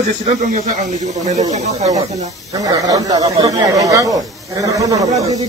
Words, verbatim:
Silaturahmi saya angin juga